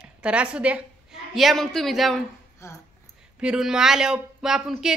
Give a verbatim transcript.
तर असू द्या, या मग तुम्ही जाऊन फिरून. मग आल्यावर आपण केक